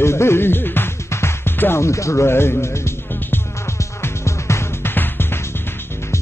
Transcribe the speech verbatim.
Baby, down the drain.